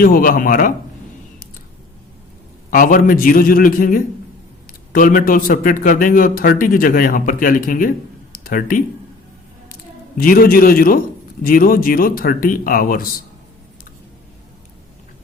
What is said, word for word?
ये होगा हमारा आवर में जीरो जीरो लिखेंगे, ट्वेल्व में ट्वेल्व सेपरेट कर देंगे और थर्टी की जगह यहां पर क्या लिखेंगे thirty, zero zero zero zero zero thirty hours.